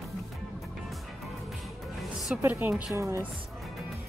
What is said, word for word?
Super quentinho esse.